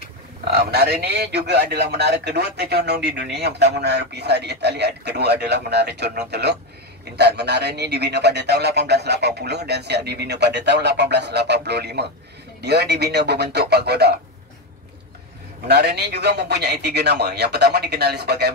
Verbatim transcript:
Uh, menara ini juga adalah menara kedua tercondong di dunia. Yang pertama menara Pisa di Italia, kedua adalah menara condong Teluk Intan. Menara ini dibina pada tahun lapan belas lapan puluh dan siap dibina pada tahun lapan belas lapan puluh lima. Dia dibina berbentuk pagoda. Menara ini juga mempunyai tiga nama. Yang pertama dikenali sebagai